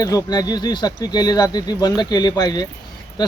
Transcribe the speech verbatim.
झोपण्याची जी सक्ती केली जाते ती बंद केली पाहिजे.